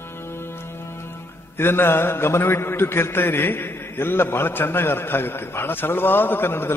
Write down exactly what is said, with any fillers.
ಇದನ್ನ ಗಮನವಿಟ್ಟು ಕೇಳ್ತಾ ಇರಿ, ಎಲ್ಲ ಬಹಳ ಚೆನ್ನಾಗಿ ಅರ್ಥ ಆಗುತ್ತೆ. ಬಹಳ ಸರಳವಾದ ಕನ್ನಡದಲ್ಲಿ